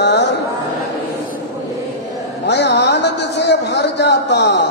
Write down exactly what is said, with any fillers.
मैं आनंद से भर जाता।